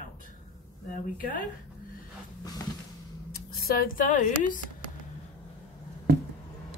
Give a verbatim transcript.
out. There we go. So those